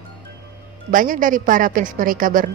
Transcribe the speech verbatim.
Banyak dari para fans mereka berdua